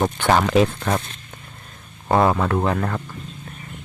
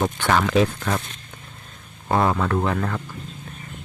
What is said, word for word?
ลบ สามเอส ครับก็มาดูกันนะครับ